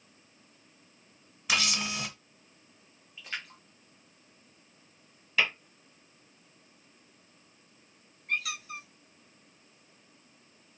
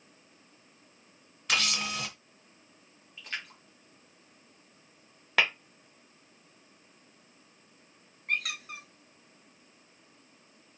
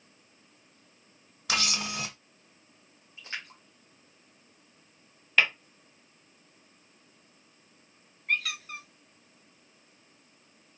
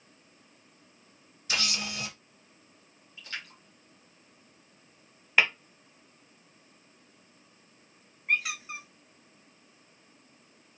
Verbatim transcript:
(no speech)